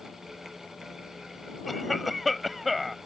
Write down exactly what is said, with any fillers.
(no speech)